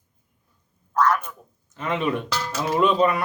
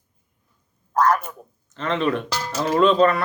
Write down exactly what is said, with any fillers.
ஆனந்த விடு அவங்க விடுவ போறான்னா